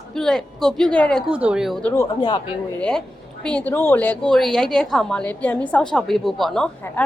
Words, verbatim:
ပြုတဲ့ကိုပြုခဲ့တဲ့ကုသိုလ်တွေကိုသူတို့အများပေးဝေတယ်ပြီးရင်သူတို့ကိုလည်းကိုယ်ရိုက်တဲ့အခါမှာလည်းပြန်ပြီးစောက်ရှောက်ပေးဖို့ပေါ့နော်